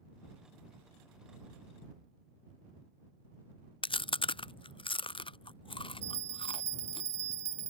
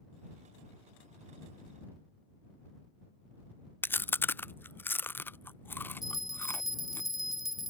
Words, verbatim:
(no speech)